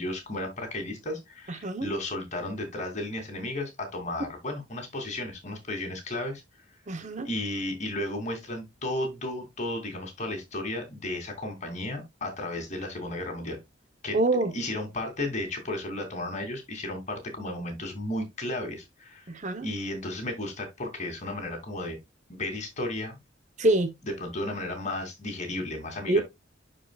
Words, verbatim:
ellos, como eran paracaidistas, Ajá. los soltaron detrás de líneas enemigas a tomar, bueno, unas posiciones, unas posiciones claves, Ajá. y, y luego muestran todo, todo, digamos, toda la historia de esa compañía a través de la Segunda Guerra Mundial. Que Oh, hicieron parte, de hecho, por eso la tomaron a ellos, hicieron parte como de momentos muy claves. ajá. Y entonces me gusta porque es una manera como de ver historia Sí. de pronto de una manera más digerible, más Y, amigable.